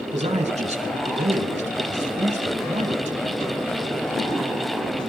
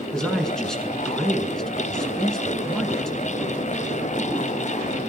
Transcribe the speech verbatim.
as I've just believed, as is the reality.